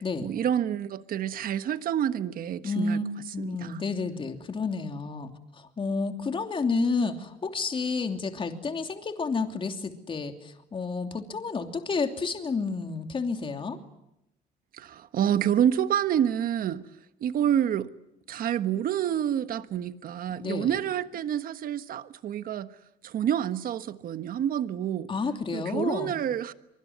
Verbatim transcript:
뭐 네. 이런 것들을 잘 설정하는 게 중요할 음. 것 같습니다. 네네네. 그러네요. 어 그러면은 혹시 인제 갈등이 생기거나 그랬을 때 어 보통은 어떻게 푸시는 편이세요? 어 결혼 초반에는 이걸 잘 모르다 보니까 네. 연애를 할 때는 사실 싸 저희가 전혀 안 싸웠었거든요, 한 번도. 아 그 그래요? 결혼을